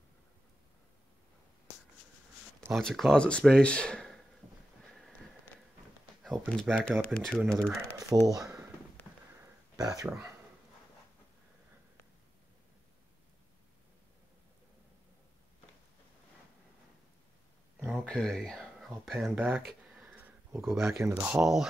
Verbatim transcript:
Lots of closet space. Opens back up into another full bathroom. Okay, I'll pan back. We'll go back into the hall.